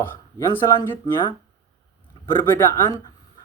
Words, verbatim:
Yang selanjutnya, perbedaan